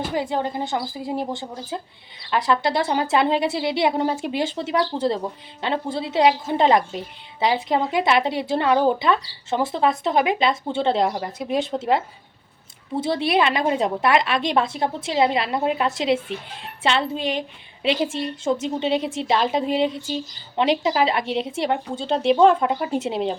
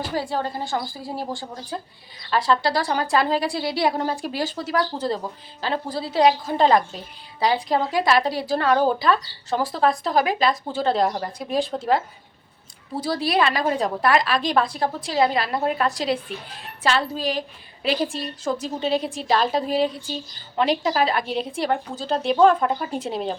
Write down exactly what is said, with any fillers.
হয়েছে, ওর এখানে সমস্ত কিছু নিয়ে বসে পড়েছে। আর সাতটা দশ আমার চান হয়ে গেছে রেডি। এখন আমি আজকে বৃহস্পতিবার পুজো দেবো, কেন পুজো দিতে এক ঘন্টা লাগবে, তাই আজকে আমাকে তাড়াতাড়ি এর জন্য আরও ওঠা, সমস্ত কাজ তো হবে, প্লাস পুজোটা দেওয়া হবে। আজকে বৃহস্পতিবার, পুজো দিয়ে রান্নাঘরে যাব। তার আগে বাসি কাপড় ছেড়ে আমি রান্নাঘরে কাজ সেরে এসেছি। চাল ধুয়ে রেখেছি, সবজি কুটে রেখেছি, ডালটা ধুয়ে রেখেছি, অনেকটা কাজ আগিয়ে রেখেছি। এবার পুজোটা দেবো আর ফটাফট নিচে নেমে যাব।